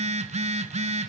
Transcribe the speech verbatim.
(no speech)